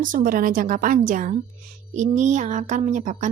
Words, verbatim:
sumber dana jangka panjang ini yang akan menyebabkan